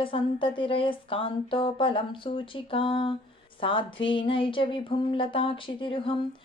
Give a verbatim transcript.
सन्ततिरयस्कान्तोपलं सूचिका Sadhvi नैज विभुं लताक्षितिरुहं